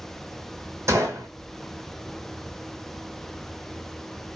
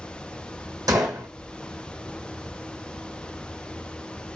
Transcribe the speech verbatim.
(no speech)